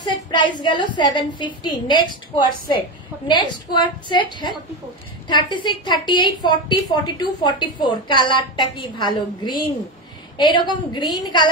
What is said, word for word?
Set price গেল seven fifty. Next quart set, next quart set হ্যাঁ thirty six, thirty eight, forty, forty two, forty four. কালারটা কি ভালো, green, এইরকম green colour